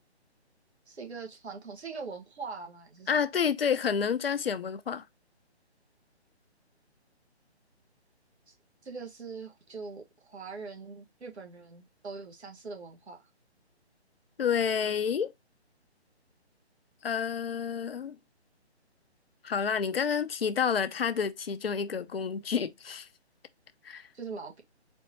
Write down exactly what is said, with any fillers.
是一个传统，是一个文化吗？还是什啊，么？对对，很能彰显文化。这个是就华人、日本人都有相似的文化。对，呃，好啦，你刚刚提到了它的其中一个工具，就是毛笔。